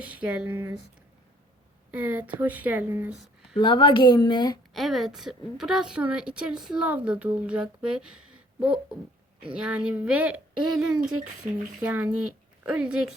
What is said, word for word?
Hoş geldiniz. Evet, hoş geldiniz. Lava game mi? Evet, biraz sonra içerisi lavla dolacak ve bu yani ve eğleneceksiniz. Yani öleceksiniz.